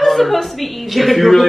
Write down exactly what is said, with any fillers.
It's supposed to be easy. If you really